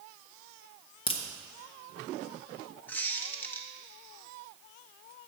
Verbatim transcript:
(no speech)